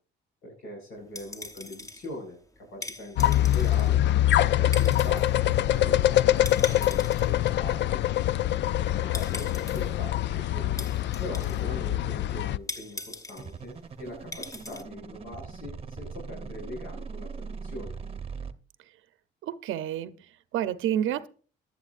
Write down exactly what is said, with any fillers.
perché serve molta dedizione, capacità imprenditoriale. Però un impegno costante e la capacità di rinnovarsi senza perdere il legame con la tradizione. Okay, guarda ti ringra